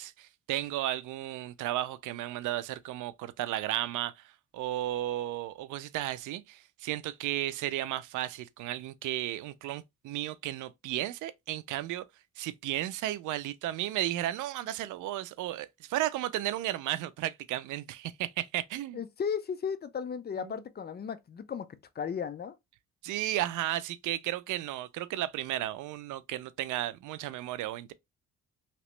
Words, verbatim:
tengo algún trabajo que me han mandado a hacer como cortar la grama o, o cositas así, siento que sería más fácil con alguien que, un clon mío que no piense, en cambio, si piensa igualito a mí, me dijera, no, ándaselo vos, o eh, fuera como tener un hermano prácticamente. Eh, Sí, sí, sí, totalmente. Y aparte con la misma actitud como que chocarían, ¿no? Sí, ajá, así que creo que no, creo que la primera, uno que no tenga mucha memoria o inte-